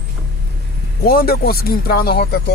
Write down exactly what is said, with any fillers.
Quando eu consegui entrar na rotatória